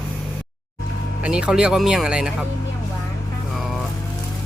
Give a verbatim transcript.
อันนี้เขาเรียกว่าเมี่ยงอะไรนะครับ